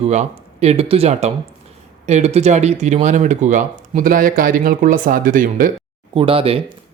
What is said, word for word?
എടുത്തുചാട്ടം, എടുത്തുചാടി തീരുമാനമെടുക്കുക മുതലായ കാര്യങ്ങൾക്കുള്ള സാധ്യതയുണ്ട്. കൂടാതെ